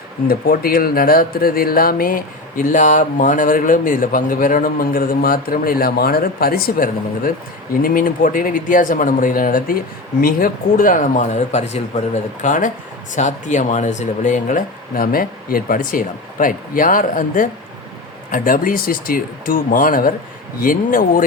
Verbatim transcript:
இந்த போட்டிகள் நடத்துறது எல்லாமே எல்லா மாணவர்களும் இதில் பங்கு பெறணும்ங்கிறது மாத்திரமில்லை, எல்லா மாணவரும் பரிசு பெறணுங்கிறது. இன்னும் இன்னும் போட்டிகளை வித்தியாசமான முறையில் நடத்தி மிக கூடுதலான மாணவர் பரிசில் பெறுவதற்கான சாத்தியமான சில விடயங்களை நாம் ஏற்பாடு செய்யலாம். ரைட், யார் அந்த டபிள்யூ சிக்ஸ்டி டூ மாணவர், என்ன ஊரை